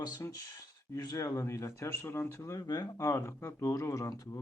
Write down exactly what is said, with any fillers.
Basınç yüzey alanıyla ters orantılı ve ağırlıkla doğru orantılı.